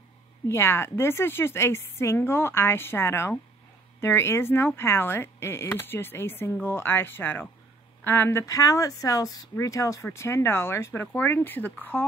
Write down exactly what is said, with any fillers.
Yeah, this is just a single eyeshadow. There is no palette. It is just a single eyeshadow. Um, the palette sells retails for ten dollars, but according to the card,